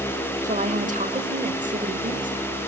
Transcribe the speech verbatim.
So I have a topic for next week.